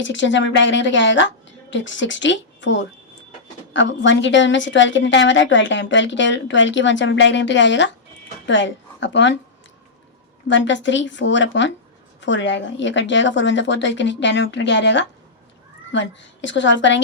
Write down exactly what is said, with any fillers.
Sixteen से multiply करेंगे तो क्या आएगा सिक्सटी फोर। अब वन की टेबल में से ट्वेल्व कितने टाइम आता है ट्वेल्व टाइम, ट्वेल्व की टेबल ट्वेल्व की वन से मल्टीप्लाई करेंगे तो क्या आ जाएगा twelve upon one plus three four upon four हो जाएगा, ये कट जाएगा, फोर वन से फोर तो इसके डिनोमिनेटर क्या आ जाएगा वन। इसको सॉल्व करेंगे